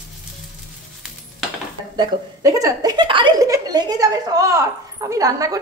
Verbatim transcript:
দেখো দেখেছো, আরে লেগে যাবে সব, আমি রান্না